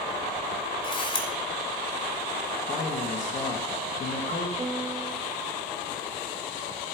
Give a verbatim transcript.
Finally, stop.